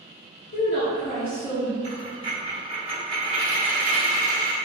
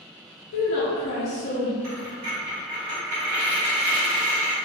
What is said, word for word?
Do not cry so.